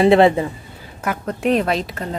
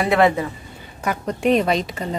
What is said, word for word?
అందే వద్దన కాకపోతే white colour